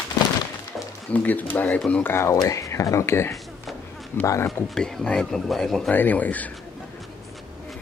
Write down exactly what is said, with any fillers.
Get to buy no car away. I don't care. Buy a coupe. I ain't no buy anyways.